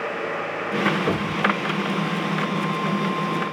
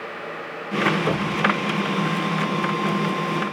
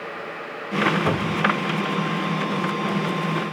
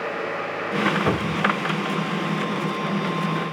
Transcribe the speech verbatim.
(no speech)